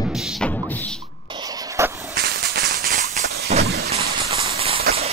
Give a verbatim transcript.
(no speech)